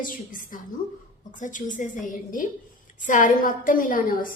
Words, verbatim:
చూపిస్తాను, ఒకసారి చూసేసేయండి. శారీ మొత్తం ఇలానే వస్తుంది.